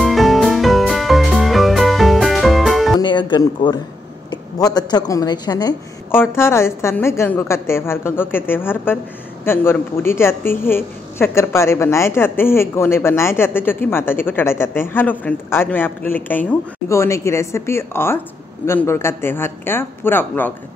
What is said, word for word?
गणगौर एक बहुत अच्छा कॉम्बिनेशन है और था राजस्थान में गणगौर का त्यौहार। गणगौर के त्यौहार पर गणगौर पूजी जाती है, शक्करपारे बनाए जाते हैं, गोने बनाए जाते हैं जो कि माता जी को चढ़ाए जाते हैं। हेलो फ्रेंड्स, आज मैं आपके लिए लेके आई हूँ गोने की रेसिपी और गणगौर का त्यौहार का पूरा व्लॉग है।